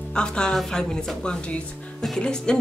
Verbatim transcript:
After five minutes, I'll go and do it. Okay, let's. Let me